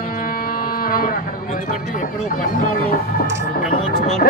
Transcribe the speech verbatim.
ఎందుకంటే ఎక్కడో పట్టణాల్లో బ్రహ్మోత్సవాలు